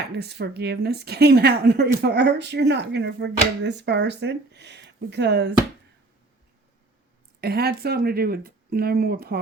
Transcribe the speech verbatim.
practice forgiveness came out in reverse. You're not going to forgive this person because it had something to do with no more